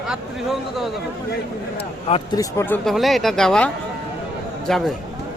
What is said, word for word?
আটত্রিশ পর্যন্ত হলে এটা দেওয়া যাবে।